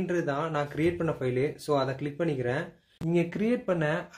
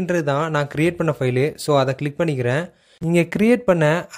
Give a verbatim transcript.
ன்றது தான் நான் கிரியேட் பண்ண ஃபைலு. ஸோ அதை கிளிக் பண்ணிக்கிறேன். நீங்கள் கிரியேட் பண்ண